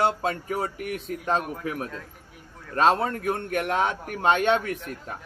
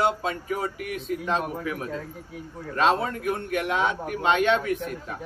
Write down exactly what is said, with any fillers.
पंचवटी सीता गुफेमध्ये रावण घेऊन गेला ती मायावी सीता.